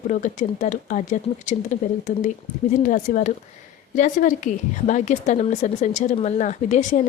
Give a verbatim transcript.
పురోగతి చెందుతారు. ఆధ్యాత్మిక చింతన పెరుగుతుంది. మిథున రాశివారు రాశివారికి భాగ్యస్థానంలో శని సంచారం వలన విదేశీయాన